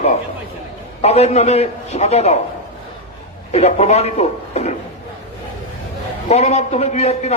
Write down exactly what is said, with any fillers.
তাদের নামে সাজা দেওয়া, এটা প্রমাণিত। গণমাধ্যমে দুই একদিন